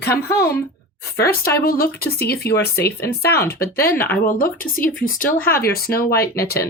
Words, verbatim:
Come home. First I will look to see if you are safe and sound, but then I will look to see if you still have your snow-white mitten.